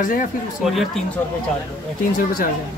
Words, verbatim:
है या फिर कोरियर तीन सौ रुपये चार्ज तीन सौ रुपये चार्ज है।